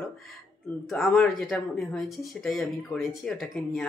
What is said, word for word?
তো আমার যেটা মনে হয়েছে সেটাই আমি করেছি, ওটাকে নিয়ে